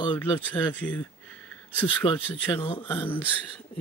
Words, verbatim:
I would love to have you subscribe to the channel and